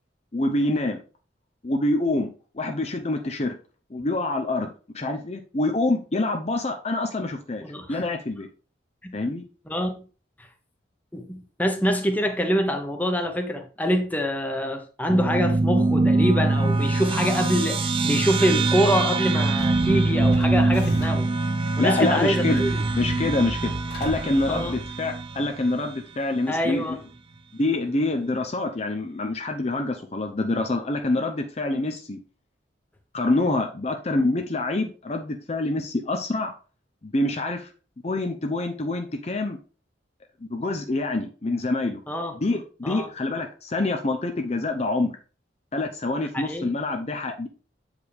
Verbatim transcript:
وبينام وبيقوم، واحد بيشده من التيشيرت وبيقع على الارض مش عارف ايه، ويقوم يلعب باصه انا اصلا ما شفتهاش لا انا قاعد في البيت. فاهمني؟ اه ناس ناس كتير اتكلمت عن الموضوع ده على فكرة، قالت آه، عنده حاجة في مخه تقريبا، او بيشوف حاجة قبل، بيشوف الكورة قبل ما تيجي، او حاجة حاجة في دماغه. وناس لا كانت لا مش عايزة كده تقول مش كده مش كده قال لك ان ردة اه فعل قال لك ان ردة فعل ميس ايوه ميسي دي دي دراسات، يعني مش حد بيهجس وخلاص، ده دراسات. قال لك ان ردة فعل ميسي قارنوها باكتر من مية لعيب، ردة فعل ميسي اسرع بمش عارف بوينت بوينت بوينت كام بجزء يعني من زمايله. اه دي دي اه خلي بالك، ثانيه في منطقه الجزاء ده عمر، ثلاث ثواني في نص حقيقي. الملعب ده حق-